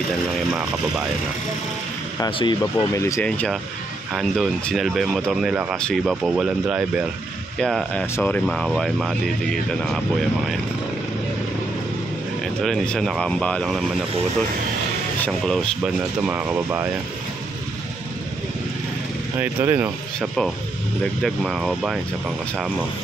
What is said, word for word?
Ilan lang yung mga kababayan na. Kaso iba po may lisensya, handon, sinalba yung motor nila, kaso iba po walang driver. Kaya eh, sorry mga kababayan, matitigitan na nga po yung mga yan. Ito rin, isa nakaambalang naman na po ito. Isang close band na ito mga kababayan. Ay, ito rin oh, isa po, dagdag mga kababayan sa pangkasama.